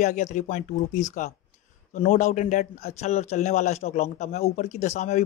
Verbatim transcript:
आ गया three point two rupees का, तो नो डाउट इन डेट अच्छा चलने वाला स्टॉक लॉन्ग टर्म है। ऊपर की दिशा में भी